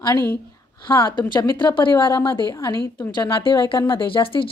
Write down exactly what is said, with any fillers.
आणि हा तुमच्या मित्रपरिवारामध्ये आणि तुमच्या नातेवाईकांमध्ये जास्तीत